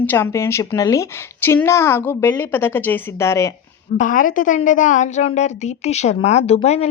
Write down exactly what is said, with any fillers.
ಚಾಂಪಿಯನ್ಶಿಪ್ನಲ್ಲಿ ಚಿನ್ನ ಹಾಗೂ ಬೆಳ್ಳಿ ಪದಕ ಜಯಿಸಿದ್ದಾರೆ. ಭಾರತ ತಂಡದ ಆಲ್ರೌಂಡರ್ ದೀಪ್ತಿ ಶರ್ಮಾ ದುಬೈನಲ್ಲಿ